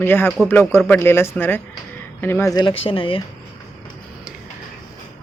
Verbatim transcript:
म्हणजे हा खूप लवकर पडलेला असणार आहे आणि माझं लक्ष नाही आहे.